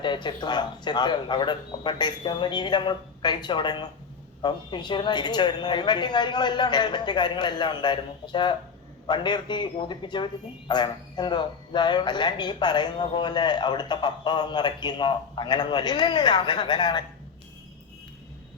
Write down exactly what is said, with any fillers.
അവിടെ ടേസ്റ്റ് ആവുന്ന രീതിയിൽ നമ്മൾ കഴിച്ചു. അവിടെ നിന്ന് തിരിച്ചു വരുന്ന ഹെൽമെറ്റും കാര്യങ്ങളെല്ലാം ഹെൽമെറ്റ് കാര്യങ്ങളെല്ലാം ഉണ്ടായിരുന്നു. പക്ഷെ വണ്ടി നിർത്തി ഊതിപ്പിച്ചവർക്ക് അതാണ് എന്തോ ഇതായോണ്ട്. അല്ലാണ്ട് ഈ പറയുന്ന പോലെ അവിടുത്തെ പപ്പ വന്നിറക്കിയെന്നോ അങ്ങനൊന്നും അല്ല.